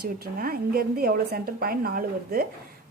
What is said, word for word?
விட்டுருங்க. இங்கேருந்து எவ்வளோ சென்டர் பாயிண்ட் நாலு வருது.